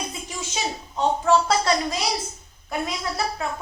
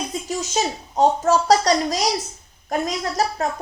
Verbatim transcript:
execution of proper conveyance, conveyance मतलब proper